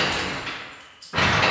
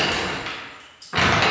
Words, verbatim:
(no speech)